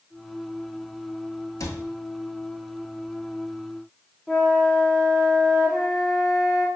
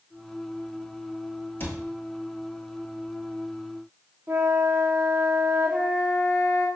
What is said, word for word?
(no speech)